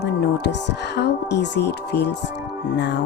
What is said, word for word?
Notice how easy it feels now.